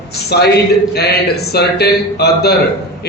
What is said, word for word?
side and certain other